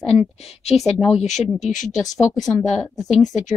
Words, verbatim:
And she said, no, you shouldn't. You should just focus on the, the things that you're